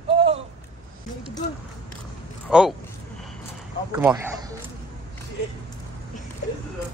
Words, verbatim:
Oh. Oh. Come on.